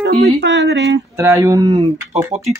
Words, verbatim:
Está muy padre. Trae un popotito.